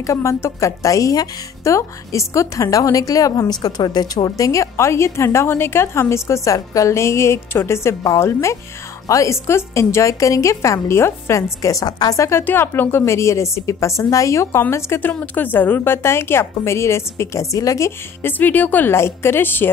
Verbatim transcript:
का मन तो करता ही है। तो इसको ठंडा होने के लिए अब हम इसको थोड़ी देर छोड़ देंगे और ये ठंडा होने के बाद हम इसको सर्व कर लेंगे एक छोटे से बाउल में और इसको एंजॉय करेंगे फैमिली और फ्रेंड्स के साथ। आशा करती हूँ आप लोगों को मेरी ये रेसिपी पसंद आई हो। कमेंट्स के थ्रू मुझको ज़रूर बताएं कि आपको मेरी रेसिपी कैसी लगी। इस वीडियो को लाइक करें, शेयर